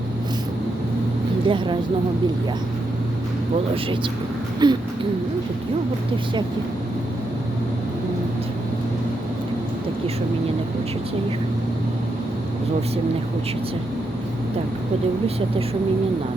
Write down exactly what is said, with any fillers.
для грязного белья положити. Тут йогурти всякі. От. Такі, що мені не хочеться їх. Зовсім не хочеться. Так, подивлюся те, що мені треба.